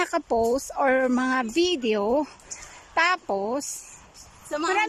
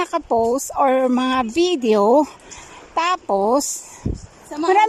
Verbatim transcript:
nakapost or mga video, tapos sa mga